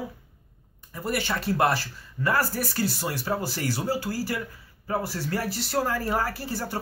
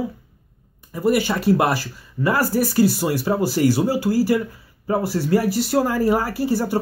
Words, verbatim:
eu vou deixar aqui embaixo nas descrições para vocês o meu Twitter, para vocês me adicionarem lá. Quem quiser trocar